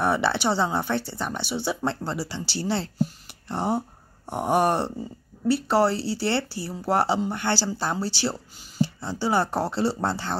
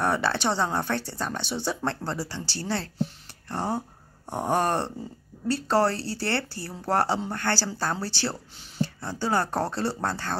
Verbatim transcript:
uh, đã cho rằng là Fed sẽ giảm lãi suất rất mạnh vào đợt tháng chín này. Đó. Uh, Bitcoin E T F thì hôm qua âm hai trăm tám mươi triệu, uh, tức là có cái lượng bán tháo